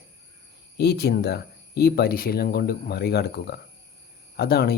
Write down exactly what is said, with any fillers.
ഈ ചിന്ത ഈ പരിശീലനം കൊണ്ട് മറികടക്കുക. അതാണ്